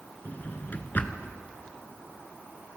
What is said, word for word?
(no speech)